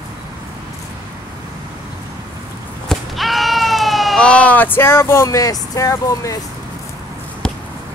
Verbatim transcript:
Oh, terrible miss, terrible miss.